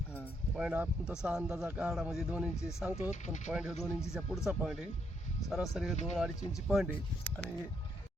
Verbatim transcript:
हां पॉईंट आपण तसा अंदाजा काढा म्हणजे दोन इंची सांगतो, पण पॉईंट हे दोन इंचीच्या पुढचा पॉईंट आहे, सरासरी दोन अडीच इंची पॉईंट आहे आणि